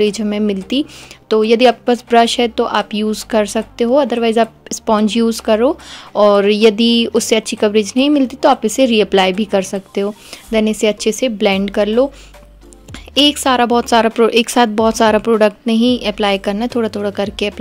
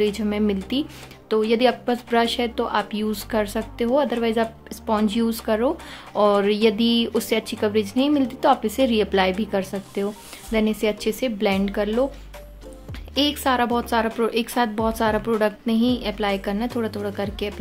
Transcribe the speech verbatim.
Coverage हमें मिलती। तो यदि आपके पास ब्रश है तो आप यूज़ कर सकते हो, अदरवाइज़ आप स्पॉन्ज यूज़ करो, और यदि उससे अच्छी कवरेज नहीं मिलती तो आप इसे रीअप्लाई भी कर सकते हो। देन इसे अच्छे से ब्लेंड कर लो। एक सारा बहुत सारा प्रो एक साथ बहुत सारा प्रोडक्ट नहीं अप्लाई करना है, थोड़ा थोड़ा करके